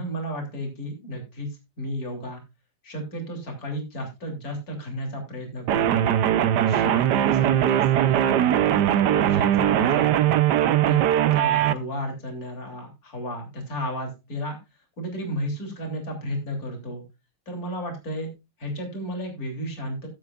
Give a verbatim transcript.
मला वाटतंय की नक्कीच मी योगा शक्यतो सकाळी जास्तीत जास्त करण्याचा प्रयत्न करतो. हळूवार चालणारा हवा, त्याचा आवाज तिला कुठेतरी महसूस करण्याचा प्रयत्न करतो. तर मला वाटतंय ह्याच्यातून मला एक वेगळी शांतता